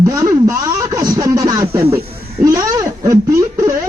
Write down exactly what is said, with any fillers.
దేవుని బాగా స్పందన అవుతుంది. ఇలా పీక్ లో